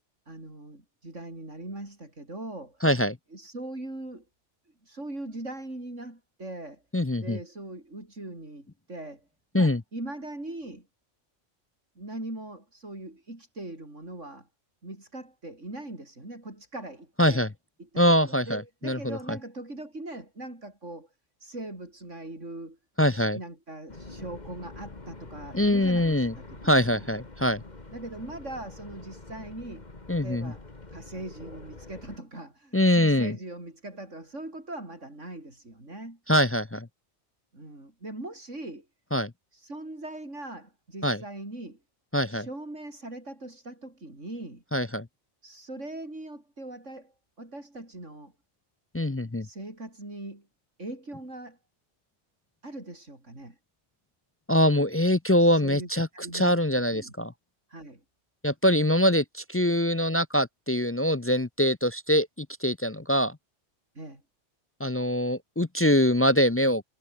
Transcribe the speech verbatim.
あの、時代になりましたけど、はいはい。そういうそういう時代になって、ふんふんふん。で、そう宇宙に行って、ま、うん。未だに何もそういう生きているものは見つかっていないんですよね、こっちから行ってはいはい。行ったとああ、ころで。はいはい。だけど、なるほど、はい。なんか時々ね、なんかこう生物がいる、しはいはい。なんか証拠があったとかう言うじゃないですーん。か、時々。はいはいはい、はい。だけどまだその実際に、うん、ふん。例えば火星人を見つけたとか、う水ーん。星人を見つけたとか、そういうことはまだないですよね。はいはいはい。うん、で、もし、はい。存在が実はい。際にはいはい。証明されたとした時に、はいはい。それによってわた私たちのうん、ふんふん。生活に影響があるでしょうかね？ああ、もう影響はめそういうちゃく時代にちゃあるんじゃないうん、ですか？はい。やっぱり今まで地球の中っていうのを前提として生きていたのがええ。あの、宇宙まで目を